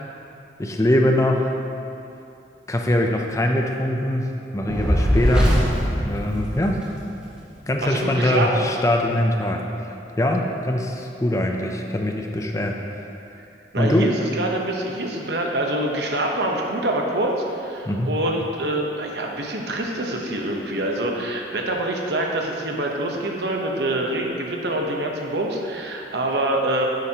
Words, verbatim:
Ich lebe noch. Kaffee habe ich noch keinen getrunken. Mache ich aber später. Ähm, ja, ganz entspannter Start in den Tag. Ja, ganz gut eigentlich. Ich kann mich nicht beschweren. Na, hier ist es gerade ein bisschen, hier ist es, also geschlafen habe ich gut, aber kurz. Mhm. Und äh, ja, ein bisschen trist ist es hier irgendwie. Also Wetterbericht sagt, dass es hier bald losgehen soll mit äh, Regen, Gewitter und dem ganzen Bums. Aber äh,